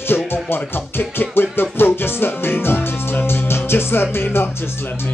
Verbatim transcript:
Joe wanna come kick it with the crew, just let me know. Just let me know. Just let me know. Just let me know.